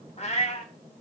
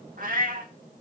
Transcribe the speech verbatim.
(no speech)